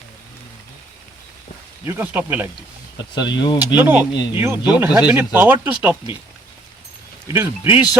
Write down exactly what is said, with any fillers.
You can stop me like this. But sir, you being no, no, in, in you don't have position, any power sir. to stop me. It is breach